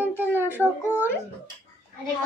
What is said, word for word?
শকুন